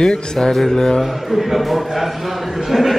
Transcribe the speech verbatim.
You excited, Leo?